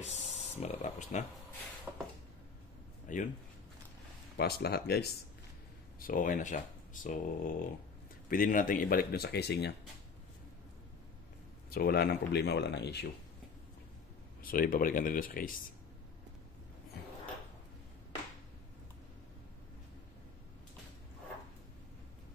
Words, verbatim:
Matatapos na. Ayun. Pass lahat guys. So okay na siya. So pwede na natin ibalik dun sa casing niya. So wala nang problema, wala nang issue. So ibabalik natin dun sa case.